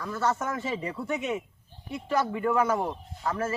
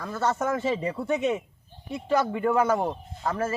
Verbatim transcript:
আমরা তো আসলাম সেই ডেকু থেকে টিকটক ভিডিও বানাবো। আপনাদের